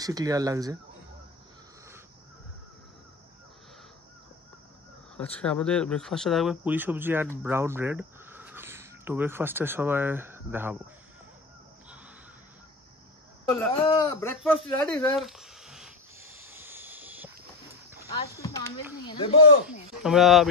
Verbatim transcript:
Clear লাগছে। আজকে আমাদের ব্রেকফাস্টে থাকবে পুরি সবজি অ্যান্ড ব্রাউন ব্রেড। তো ব্রেকফাস্টের সময় দেখাবো। Breakfast ready sir. आज कुछ नॉनवेज नहीं है ना। আমরা